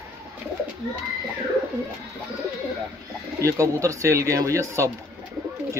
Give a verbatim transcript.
ये कबूतर सेल के हैं भैया सब।